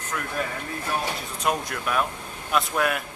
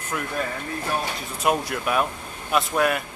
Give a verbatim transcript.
through there, and these arches I told you about, that's where